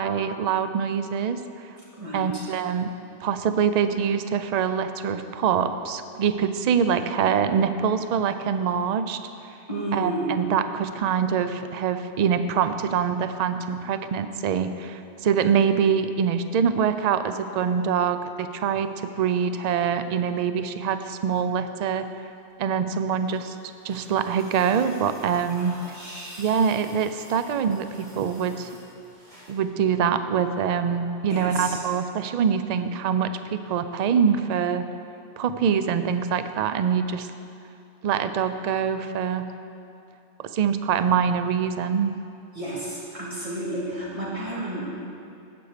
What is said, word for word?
loud noises, and um, possibly they'd used her for a litter of pups. You could see like her nipples were like enlarged, um, and that could kind of have, you know, prompted on the phantom pregnancy. So that maybe, you know, she didn't work out as a gun dog. They tried to breed her, you know, maybe she had a small litter, and then someone just just let her go. But um, yeah, it, it's staggering that people would would do that with, um, you know, an animal, especially when you think how much people are paying for puppies and things like that, and you just let a dog go for what seems quite a minor reason. Yes, absolutely. My parents